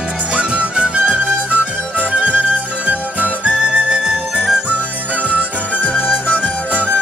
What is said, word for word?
(no speech)